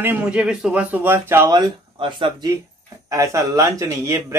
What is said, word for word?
मुझे भी सुबह सुबह चावल और सब्जी, ऐसा लंच नहीं, ये